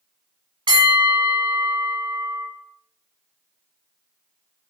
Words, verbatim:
(no speech)